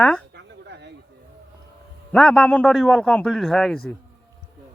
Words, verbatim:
হ্যাঁ না বামনডারি ওয়াল কমপ্লিট হয়ে গেছে